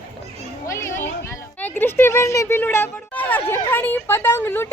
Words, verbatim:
ઓલી ઓલી ક્રિસ્ટી બેન ની પીલુડા પડવા જેઠાણી પતંગ લૂંટી